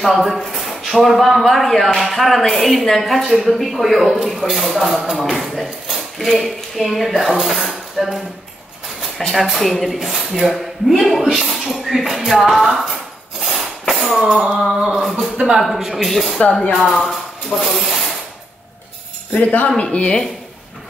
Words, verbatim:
Kaldık. Çorban var ya, taranayı elimden kaçırdım. Bir koyu oldu, bir koyu oldu, anlatamam size. Bir de peynir de alın. Canım kaşar peyniri istiyor. Niye bu ışık çok kötü ya? Aa, bıktım artık şu ışıktan ya. Bakalım. Böyle daha mı iyi?